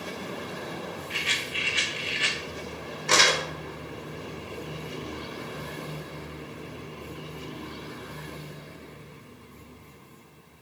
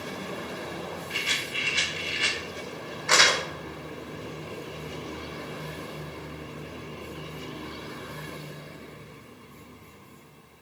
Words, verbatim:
(no speech)